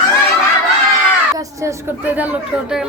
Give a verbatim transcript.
কাজ শেষ করতে যা লক্ষ্য